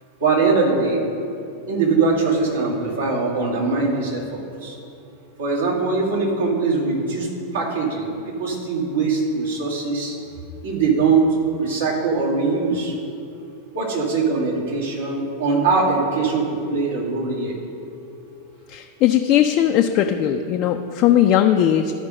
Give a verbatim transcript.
But at the end of the day, individual choices can amplify or undermine these efforts. For example, even if companies reduce packaging, people still waste resources if they don't recycle or reuse. What's your take on education, on how education could play a role here? Education is critical. You know, from a young age,